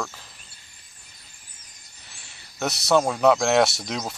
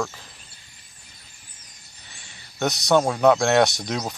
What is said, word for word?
This is something we've not been asked to do before.